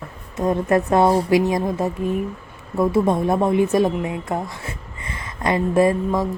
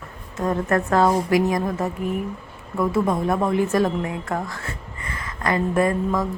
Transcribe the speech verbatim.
तर त्याचा ओपिनियन होता की गौतू भाऊला बाहुलीचं लग्न आहे का. अँड देन मग